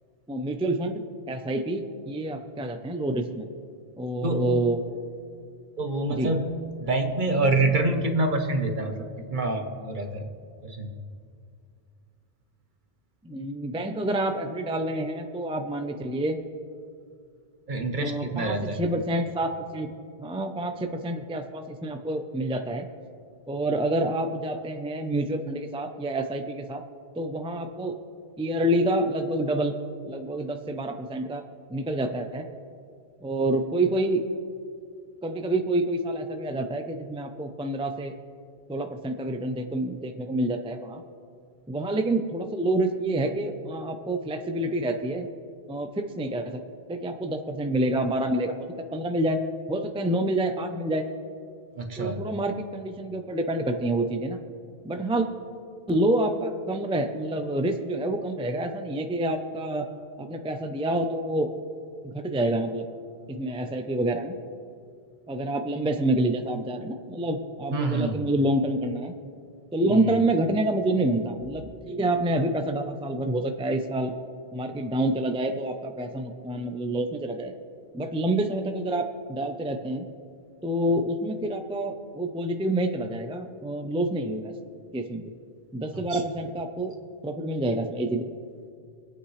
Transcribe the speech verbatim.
Mutual fund, S I P, ये आपके क्या जाते हैं लो रिस्क में। और तो तो वो जी मतलब बैंक में और रिटर्न कितना परसेंट देता है, मतलब कितना रहता है परसेंट? बैंक अगर आप एफडी डाल रहे हैं तो आप मान के चलिए इंटरेस्ट कितना पाँच से रहता छः है? परसेंट सात परसेंट, हाँ पाँच छः परसेंट के आसपास इसमें आपको मिल जाता है। और अगर आप जाते हैं म्यूचुअल फंड के साथ या एस आई पी के साथ, तो वहाँ आपको ईयरली का लगभग डबल, लगभग दस से बारह परसेंट का निकल जाता है। और कोई कोई कभी कभी कोई कोई साल ऐसा भी आ जाता है कि जिसमें आपको पंद्रह से सोलह परसेंट का भी रिटर्न देख को देखने को मिल जाता है वहाँ। वहाँ लेकिन थोड़ा सा लो रिस्क ये है कि अ, आपको फ्लेक्सिबिलिटी रहती है, फिक्स नहीं कह सकते कि आपको दस परसेंट मिलेगा, बारह मिलेगा, हो सकता है पंद्रह मिल जाए, हो सकता है नौ मिल जाए, आठ मिल जाए। अच्छा। तो थोड़ा मार्केट कंडीशन के ऊपर डिपेंड करती हैं वो चीज़ें ना। बट हाँ, लो आपका कम रहे, मतलब रिस्क जो है वो कम रहेगा। ऐसा नहीं है कि आपका आपने पैसा दिया हो तो वो घट जाएगा, मतलब इसमें एस आई पी वगैरह में। अगर आप लंबे समय के लिए जैसा आप जा रहे हैं ना, मतलब आपने हम्म बोला कि मुझे हम्म। लॉन्ग टर्म करना है, तो लॉन्ग टर्म में घटने का मतलब नहीं बनता। मतलब ठीक है, आपने अभी पैसा डाला साल भर, हो सकता है इस साल मार्केट डाउन चला जाए तो आपका पैसा नुकसान मतलब लॉस में चला जाए। बट लंबे समय तक अगर आप डालते रहते हैं तो उसमें फिर आपका वो पॉजिटिव में ही चला जाएगा और लॉस नहीं होगा इस केस में भी। दस से बारह अच्छा। परसेंट का आपको प्रॉफिट मिल जाएगा इसमें इजीली।